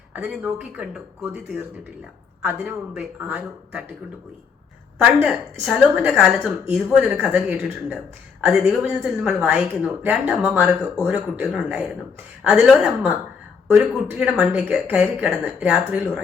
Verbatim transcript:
അതിനെ നോക്കിക്കണ്ടു കൊതി തീർന്നിട്ടില്ല. അതിനു മുമ്പേ ആരോ തട്ടിക്കൊണ്ടുപോയി. പണ്ട് ശലോമോന്റെ കാലത്തും ഇതുപോലൊരു കഥ കേട്ടിട്ടുണ്ട്. അത് ദൈവവചനത്തിൽ നമ്മൾ വായിക്കുന്നു. രണ്ടമ്മമാർക്ക് ഓരോ കുട്ടികളുണ്ടായിരുന്നു. അതിലൊരമ്മ ഒരു കുട്ടിയുടെ മണ്ടയ്ക്ക് കയറി കിടന്ന് രാത്രിയിൽ ഉറങ്ങി.